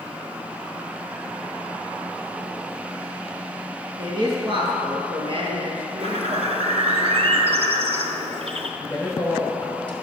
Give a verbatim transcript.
It is possible for man to experience God. Better go on.